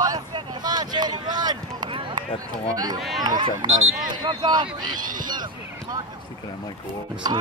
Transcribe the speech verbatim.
Come on, Jaden, run! That's Columbia. That's at night. Thinking I might go over.